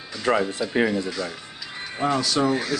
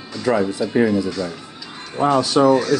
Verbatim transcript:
A drive. It's appearing as a drive. Wow. So is